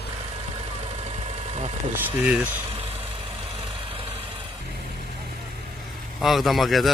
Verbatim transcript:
Axır işləyir. Ağdama qədər